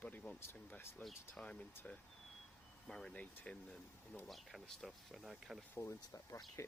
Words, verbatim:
everybody wants to invest loads of time into marinating and, and all that kind of stuff, and I kind of fall into that bracket.